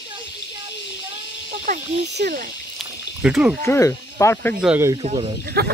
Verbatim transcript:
perfect জায়গা একটু করার